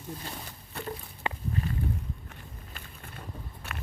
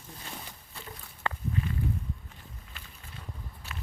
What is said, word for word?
Goodbye.